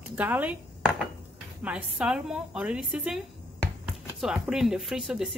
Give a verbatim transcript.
garlic, my salmon already seasoned, so I put it in the fridge so the